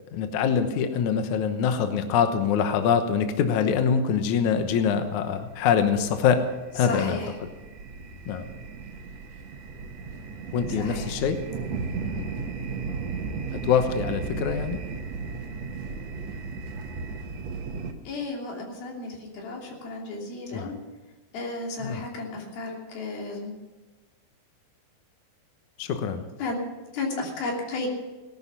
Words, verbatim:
نتعلم فيه أن مثلا ناخذ نقاط وملاحظات ونكتبها، لأنه ممكن تجينا تجينا حالة من الصفاء. هذا أنا أعتقد. نعم. وأنت نفس الشيء؟ توافقي على الفكرة يعني؟ ايه، هو أسعدني الفكرة، شكرا جزيلا. نعم. آه صراحة كان أفكارك آه شكرا. كانت كانت أفكارك قيمة.